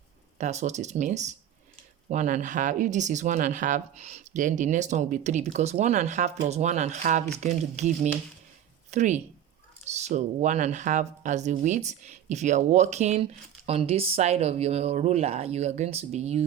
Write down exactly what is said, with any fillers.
That's what it means. One and a half. If this is one and a half, then the next one will be three, because one and a half plus one and a half is going to give me three. So one and a half as the width. If you are working on this side of your ruler, you are going to be using